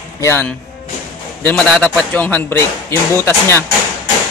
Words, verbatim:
Yan. Diyan matatapat yung handbrake, yung butas niya.